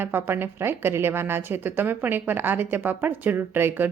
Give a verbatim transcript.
પાપડને fry કરી લેવાના છે। તો તમે પણ એકવાર આ રીતે પાપડ જરૂર ટ્રાય કરજો।